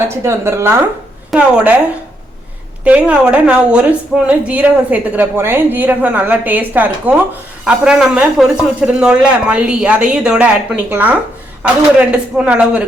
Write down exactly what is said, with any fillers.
வச்சுட்டு வந்துடலாம். தேங்காவோட தேங்காவோட நான் ஒரு ஸ்பூனு ஜீரகம் சேர்த்துக்கிற போகிறேன். ஜீரகம் நல்லா டேஸ்ட்டாக இருக்கும். அப்புறம் நம்ம பொரிச்சு வச்சுருந்தோம்ல மல்லி, அதையும் இதோட ஆட் பண்ணிக்கலாம். அது ஒரு ரெண்டு ஸ்பூன் அளவு இருக்கும்.